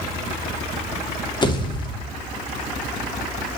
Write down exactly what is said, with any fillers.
(no speech)